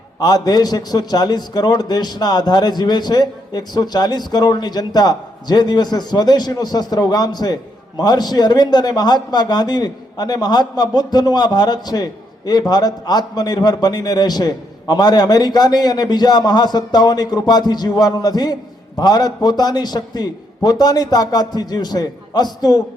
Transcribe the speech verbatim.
આ દેશ એકસો ચાલીસ કરોડ દેશના આધારે જીવે છે। એકસો ચાલીસ કરોડની જનતા જે દિવસે સ્વદેશીનું શસ્ત્ર ઉગામશે, મહર્ષિ અરવિંદ અને મહાત્મા ગાંધી અને મહાત્મા બુદ્ધનું આ ભારત છે, એ ભારત આત્મનિર્ભર બનીને રહેશે। અમારે અમેરિકાની અને બીજા મહાસત્તાઓની કૃપાથી જીવવાનું નથી, ભારત પોતાની શક્તિ પોતાની તાકાતથી જીવશે। અસ્તુ।